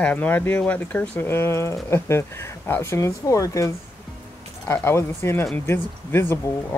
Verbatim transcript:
I have no idea what the cursor uh, option is for, because I, I wasn't seeing nothing vis visible